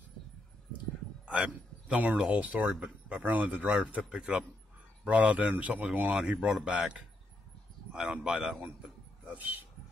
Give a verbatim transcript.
I don't remember the whole story, but apparently the driver picked it up, brought it out there, and something was going on. He brought it back. I don't buy that one, but that's